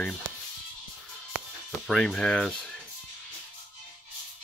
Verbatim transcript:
frame. The frame has